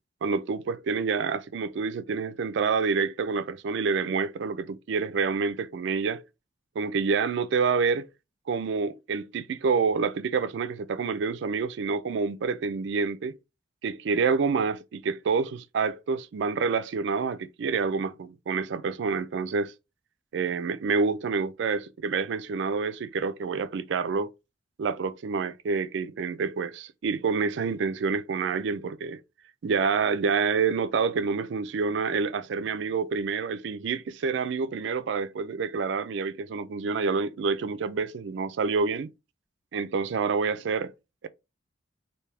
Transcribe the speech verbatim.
Cuando tú pues tienes ya, así como tú dices, tienes esta entrada directa con la persona y le demuestras lo que tú quieres realmente con ella, como que ya no te va a ver como el típico, la típica persona que se está convirtiendo en su amigo, sino como un pretendiente que quiere algo más y que todos sus actos van relacionados a que quiere algo más con, con esa persona. Entonces, eh, me, me gusta, me gusta eso, que me hayas mencionado eso y creo que voy a aplicarlo la próxima vez que, que intente pues ir con esas intenciones con alguien porque ya, ya he notado que no me funciona el hacerme amigo primero, el fingir que ser amigo primero para después de declararme. Ya vi que eso no funciona, ya lo, he- lo he hecho muchas veces y no salió bien. Entonces ahora voy a hacer